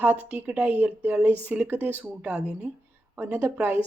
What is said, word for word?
ਹੱਥ ਦੀ ਕਢਾਈ ਵਾਲੇ ਸਿਲਕ ਦੇ ਸੂਟ ਆ ਗਏ ਨੇ। ਉਹਨਾਂ ਦਾ ਪ੍ਰਾਈਸ